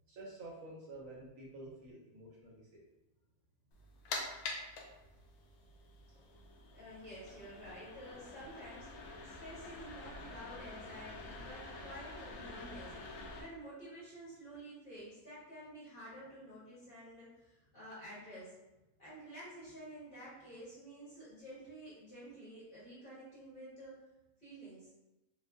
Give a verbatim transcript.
Stress softens uh, when people feel emotionally safe. Uh, yes, you're right. Uh, sometimes stress is not loud anxiety but quiet numbness. When motivation slowly fades, that can be harder to notice and uh, address. And relaxation in that case means gently, gently reconnecting with uh, feelings.